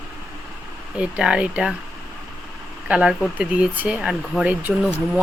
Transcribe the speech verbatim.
এটা আর এটা কালার করতে দিয়েছে আর ঘরের জন্য হোমওয়ার্ক